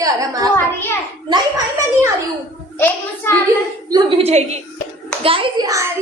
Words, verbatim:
यार हमारा आ रही है नहीं भाई मैं नहीं आ रही हूँ एक मुझसे लग जाएगी गाइस ये आ रही